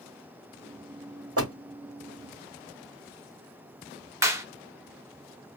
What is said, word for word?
(no speech)